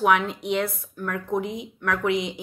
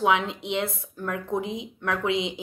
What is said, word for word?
one is Mercury, Mercury